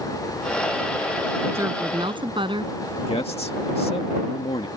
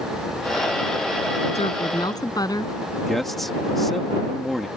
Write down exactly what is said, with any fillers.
Served with melted butter. Guests, seven in the morning.